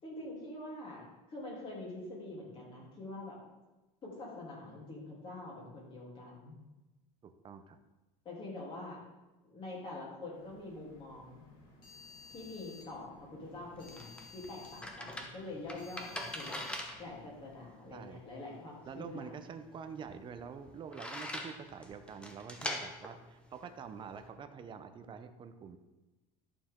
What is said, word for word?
จริงๆพี่ว่าคือมันเคยมีทฤษฎีเหมือนกันนะที่ว่าแบบทุกศาสนาจริงๆพระเจ้าเป็นคนเดียวกันถูกต้องครับแต่เพียงแต่ว่าในแต่ละคนก็มีมุมมองที่มีต่อพระพุทธเจ้าคนนั้นที่แตกต่างกันก็เลยย่อยๆคือหลายศาสนาอะไรเงี้ยหลายๆความแล้วโลกมันก็ช่างกว้างใหญ่ด้วยแล้วโลกเราก็ไม่ใช่พูดภาษาเดียวกันเราก็แค่แบบว่าเขาก็จำมาแล้วเขาก็พยายามอธิบายให้คนกลุ่ม